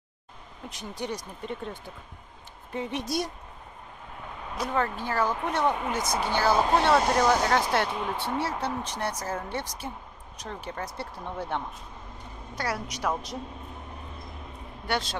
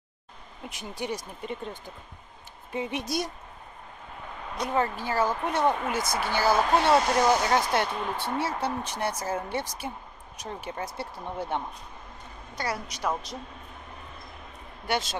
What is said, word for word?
Очень интересный перекресток. Впереди бульвар генерала Колева, улица генерала Колева перерастает в улицу Мир, там начинается район Левский, широкие проспекты, новые дома. Это район Читалджи. Дальше